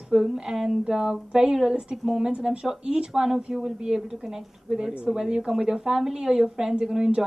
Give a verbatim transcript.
film, and uh, very realistic moments, and I'm sure each one of you will be able to connect with it. So whether you come with your family or your friends, you're going to enjoy